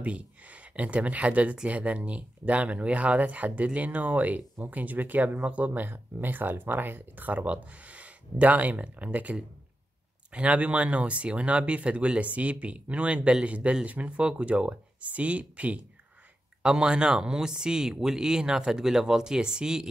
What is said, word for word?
بي. انت من حددت لي هذني دائما ويا هذا تحدد لي انه هو ايه، ممكن يجيب لك اياه بالمقلوب ما يخالف، ما راح يتخربط. دائما عندك ال... هنا بي ما انه سي وهنا بي، فتقول له سي بي. من وين تبلش؟ تبلش من فوق وجوا سي بي. اما هنا مو سي والاي هنا، فتقول له فولتية سي